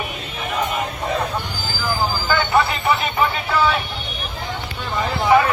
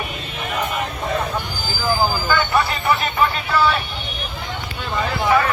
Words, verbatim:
ফাঁসি ফাঁসি ফাঁসি চাই।